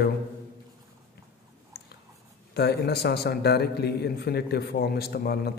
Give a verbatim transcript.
त इन सां असां डायरेक्टली इंफिनेटिव फॉर्म इस्तेमालु न